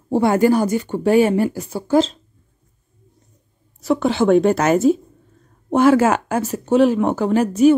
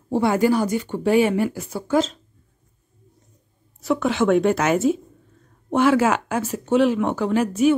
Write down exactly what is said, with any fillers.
وبعدين هضيف كوباية من السكر، سكر حبيبات عادي، وهرجع امسك كل المكونات دي